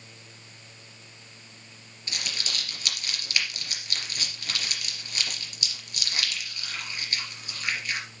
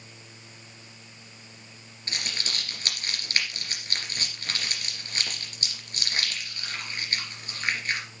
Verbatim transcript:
(no speech)